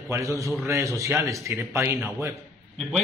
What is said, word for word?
¿Cuáles son sus redes sociales? ¿Tiene página web? ¿Me puede